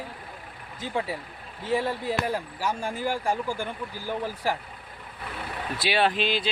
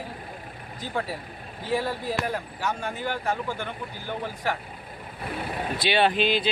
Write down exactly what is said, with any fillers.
જી Patel, B L L B L L M, ગામ નાનીવાલ, તાલુકો ધરમપુર, જિલ્લો વલસાડ. જે અહીં જે